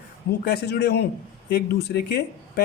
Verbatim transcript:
मुंह कैसे जुड़े हों? एक दूसरे के